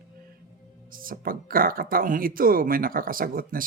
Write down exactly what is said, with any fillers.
Sa pagkakataong ito, may nakakasagot na